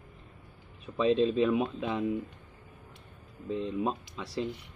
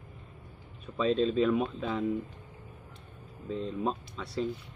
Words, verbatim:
supaya dia lebih lemah dan lebih lemak asin.